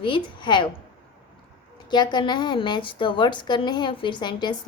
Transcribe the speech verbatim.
With have. क्या करना है, मैच द वर्ड्स करने हैं, फिर सेंटेंस